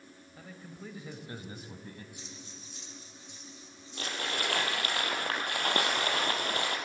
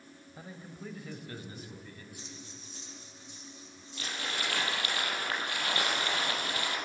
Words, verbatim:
having completed his business with the